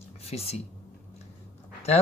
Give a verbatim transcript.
في سي.